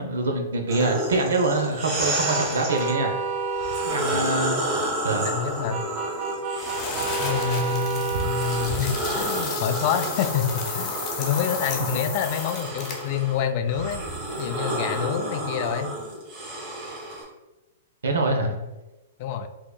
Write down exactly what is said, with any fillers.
Ví dụ cái cái, à, thích ăn nhất luôn á, không không không quan trọng giá tiền cái nha. Ờ, ăn nhất là hỏi khó. Tôi không biết nó ăn, tôi nghĩ tới là mấy món kiểu liên quan về nướng ấy, ví dụ như gà nướng này kia rồi ấy. Thế thôi hả? Đúng rồi.